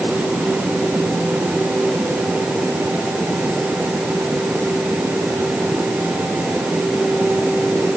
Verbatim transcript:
(no speech)